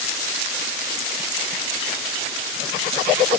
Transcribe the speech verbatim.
(no speech)